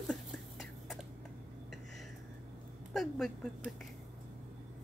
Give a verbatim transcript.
Bug, bug, bug, bug.